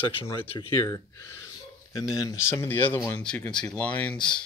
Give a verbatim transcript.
section right through here. And then some of the other ones, you can see lines